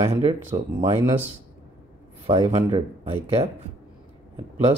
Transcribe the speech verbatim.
five hundred, so minus five hundred I cap plus